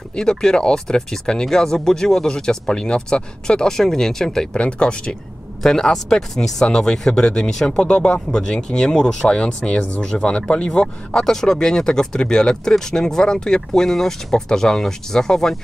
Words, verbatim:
i dopiero ostre wciskanie gazu budziło do życia spalinowca przed osiągnięciem tej prędkości. Ten aspekt Nissanowej hybrydy mi się podoba, bo dzięki niemu ruszając nie jest zużywane paliwo, a też robienie tego w trybie elektrycznym gwarantuje płynność i powtarzalność zachowań,